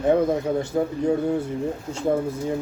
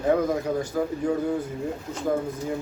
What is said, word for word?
Evet arkadaşlar, gördüğünüz gibi kuşlarımızın yem